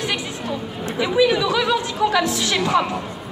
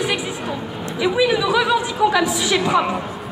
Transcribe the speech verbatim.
existons. Et oui, nous nous revendiquons comme sujets propres.